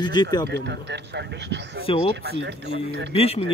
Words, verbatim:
G T A бе. Все опции. besh ming